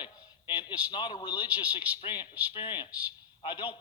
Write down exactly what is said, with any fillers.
And it's not a religious experience. I don't